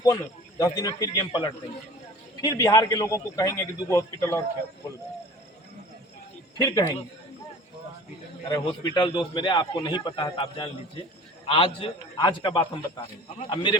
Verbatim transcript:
कौन दस दिन में फिर गेम पलट देंगे, फिर बिहार के लोगों को कहेंगे कि दो हॉस्पिटल और खोल दो, फिर कहेंगे। अरे हॉस्पिटल दोस्त मेरे, आपको नहीं पता है तो आप जान लीजिए। आज आज का बात हम बता रहे हैं। अब मेरे